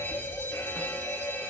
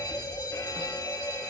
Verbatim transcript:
(no speech)